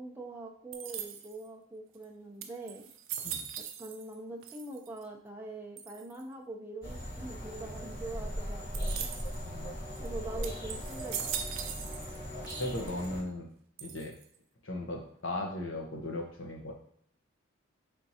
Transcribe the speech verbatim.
도 하고 일도 하고 그랬는데 약간 남자친구가 나의 말만 하고 미루는 걸 안 좋아하더라고. 그래서 나도 되게 싫어. 그래도 너는 이제 좀 더 나아지려고 노력 중인 것 같아.